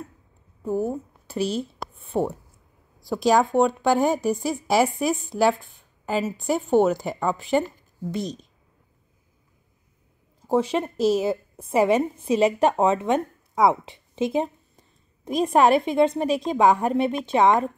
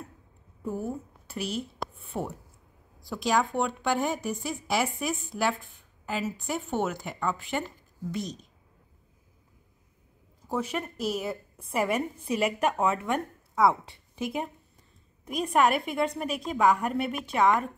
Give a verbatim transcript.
To three four. सो क्या fourth पर है? This is S is left and से फोर्थ है, option B. Question A seven, select the odd one out. ठीक है, तो ये सारे फिगर्स में देखिए बाहर में भी चार